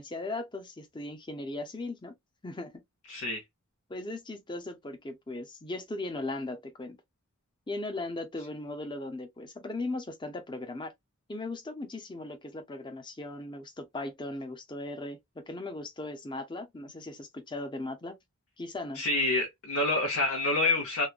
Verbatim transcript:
de datos y estudié ingeniería civil, ¿no? Sí. Pues es chistoso porque pues yo estudié en Holanda, te cuento. Y en Holanda tuve un módulo donde pues aprendimos bastante a programar. Y me gustó muchísimo lo que es la programación, me gustó Python, me gustó R. Lo que no me gustó es MATLAB, no sé si has escuchado de MATLAB, quizá no. Sí, no lo, o sea, no lo he usado,